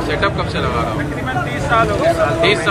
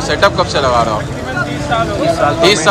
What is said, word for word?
Setup कब से लगा रहे हो? तीस साल हो गए। तीस